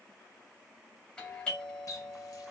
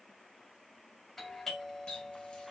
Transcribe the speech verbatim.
(no speech)